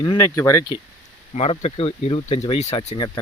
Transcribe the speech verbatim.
இன்னைக்கு வரைக்கும் மரத்துக்கு இருபத்தஞ்சி வயசு ஆச்சுங்க.